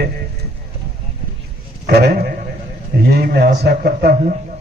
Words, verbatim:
करें, यही मैं आशा करता हूं।